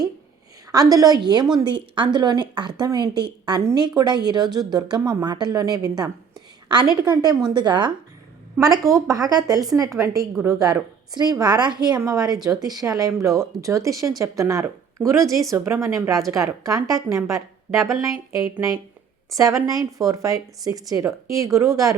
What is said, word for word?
అందులో ఏముంది, అందులోని అర్థం ఏంటి అన్నీ కూడా ఈరోజు దుర్గమ్మ మాటల్లోనే విందాం. అన్నిటికంటే ముందుగా మనకు బాగా తెలిసినటువంటి గురువుగారు శ్రీ వారాహి అమ్మవారి జ్యోతిష్యాలయంలో జ్యోతిష్యం చెప్తున్నారు. గురూజీ సుబ్రహ్మణ్యం రాజు గారు. Contact number double nine eight nine seven nine four five six zero. ఈ గురువుగారు